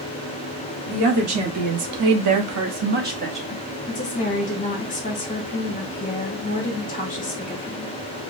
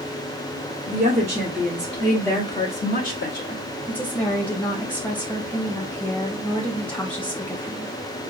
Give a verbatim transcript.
The other champions played their parts much better. Princess Mary did not express her opinion of Pierre, nor did Natasha speak of him.